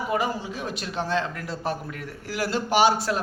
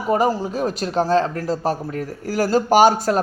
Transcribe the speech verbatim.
கூட உங்களுக்கு வச்சுருக்காங்க அப்படின்றத பார்க்க முடியுது. இதில் வந்து பார்க்ஸ் எல்லாம்